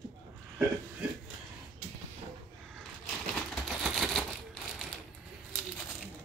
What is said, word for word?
(no speech)